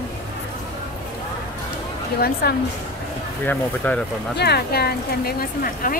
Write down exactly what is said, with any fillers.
You want some? We have more potato for mushroom. Yeah, can can make massaman.